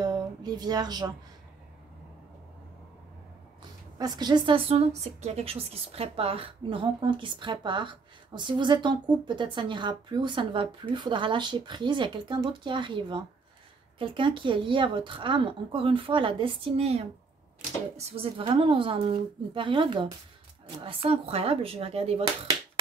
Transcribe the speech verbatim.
euh, les vierges. Parce que gestation, c'est qu'il y a quelque chose qui se prépare, une rencontre qui se prépare. Donc, si vous êtes en couple, peut-être ça n'ira plus ou ça ne va plus, il faudra lâcher prise, il y a quelqu'un d'autre qui arrive. Quelqu'un qui est lié à votre âme, encore une fois, la destinée. Si vous êtes vraiment dans un, une période assez incroyable, je vais regarder votre